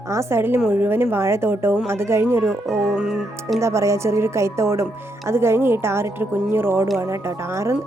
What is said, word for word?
ആ സൈഡിൽ മുഴുവനും വാഴത്തോട്ടവും, അത് കഴിഞ്ഞൊരു എന്താ പറയുക ചെറിയൊരു കൈത്തോടും, അത് കഴിഞ്ഞ് ഈ ടാറിട്ടൊരു കുഞ്ഞു റോഡുമാണ് കേട്ടോ. ടാറ്